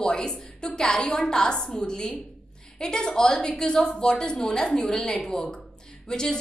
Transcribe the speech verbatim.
voice to carry on tasks smoothly? It is all because of what is known as neural network, which is